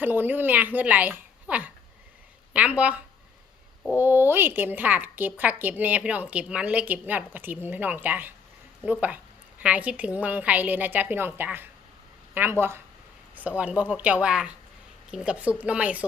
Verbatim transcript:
ขนุนอยู่แม่เงินไหลว่ะงามบ่โอ้ยเต็มถาดเก็บคักเก็บแน่พี่น้องเก็บมันเลยเก็บยอดกระถิ่นพี่น้องจ้ารู้ป่ะหายคิดถึงเมืองไทยเลยนะจ๊ะพี่น้องจ้างามบ่สวรรค์บ่พวกเจ้าว่ากินกับซุปน้ำมัน